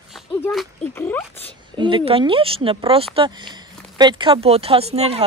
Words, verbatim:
Идем играть? Да, конечно, просто пять каботасных.